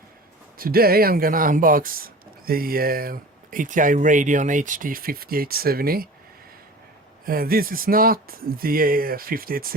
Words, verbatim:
Today I'm gonna unbox the uh, A T I Radeon H D fifty-eight seventy. Uh, this is not the uh, fifty-eight